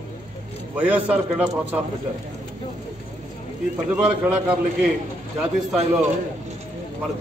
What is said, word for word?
వైఎస్ఆర్ క్రీడా ప్రోత్సాహం పెట్టారు. ఈ ప్రతిభాల క్రీడాకారులకి జాతీయ స్థాయిలో